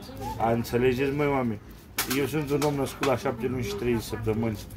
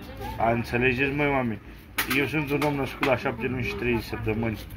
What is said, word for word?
A înțelegeți, măi, oameni? Eu sunt un om născut la șapte luni și trei săptămâni.